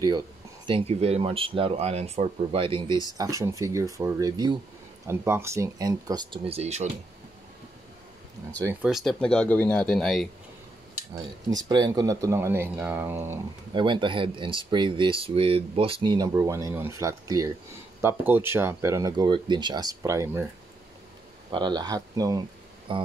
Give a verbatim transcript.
Thank you very much Laruanan for providing this action figure for review, unboxing, and customization. So yung first step na gagawin natin ay uh, inisprayan ko na to ng ano eh, ng, I went ahead and sprayed this with Bosni number one nine one flat clear. Top coat siya pero nag-work din siya as primer para lahat ng